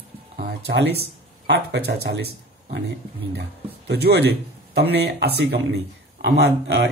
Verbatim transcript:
चालीस आठ पचास चालीस અને મીંઢા। તો જુઓ જી તમને આસી કંપની આમાં